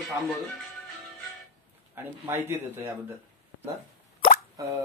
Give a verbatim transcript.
थांबवतो आणि माहिती देतो याबद्दल.